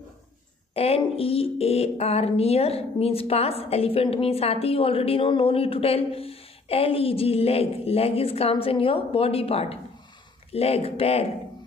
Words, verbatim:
N E A R, near means pass. Elephant means hathi, you already know, no need to tell. L E G, leg. Leg is comes in your body part. Leg, pair.